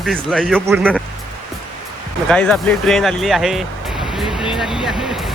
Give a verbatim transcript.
भिजला यो पूर्ण. काहीच आपली ट्रेन आलेली आहे आपली ट्रेन आलेली आहे